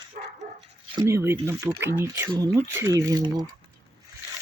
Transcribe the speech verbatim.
Не видно поки нічого. Ну, цей він був.